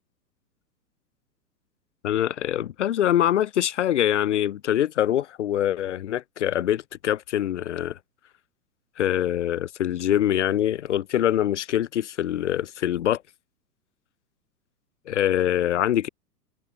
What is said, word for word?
أنا آآ بانزل ما عملتش حاجة يعني ابتديت أروح وهناك قابلت كابتن آآ في الgym يعني، قُلت له أنا مشكلتي في ال في البطن. آآ عندي ك